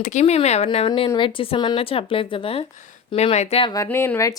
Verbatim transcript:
అందుకే మేము ఎవరినెవరిని ఇన్వైట్ చేసామన్నా చెప్పలేదు కదా. మేమైతే ఎవరిని ఇన్వైట్